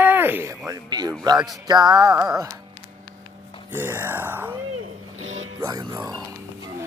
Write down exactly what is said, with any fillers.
Hey, I want to be a rock star. Yeah, rock and roll.